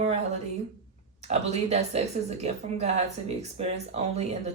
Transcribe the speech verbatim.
morality. I believe that sex is a gift from God to be experienced only in the